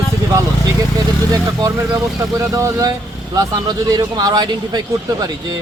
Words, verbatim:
পরিস্থিতি ভালো, সেক্ষেত্রে এদের যদি একটা কর্মের ব্যবস্থা করে দেওয়া যায়, প্লাস আমরা যদি এরকম আরও আইডেন্টিফাই করতে পারি যে